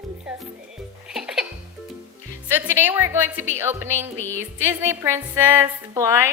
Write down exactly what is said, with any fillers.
I'm so serious. So today we're going to be opening these Disney Princess blind